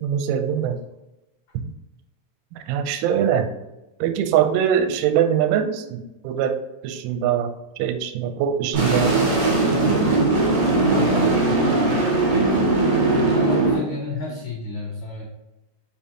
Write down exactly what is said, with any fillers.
Bunu sevdim ben. Ya işte öyle. Peki farklı şeyler dinlemez misin? Bu rap dışında, şey dışında, pop dışında. Valla dinlediğin her şeyi dinlerim Samet.